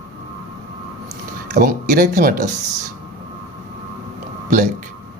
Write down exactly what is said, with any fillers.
এবং ইরাইথেমাটাস প্লেগ